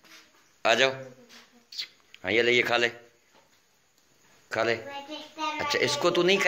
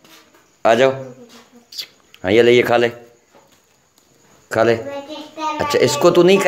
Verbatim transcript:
आ जाओ। हाँ ये ले, ये खा ले, खा ले। अच्छा इसको तू नहीं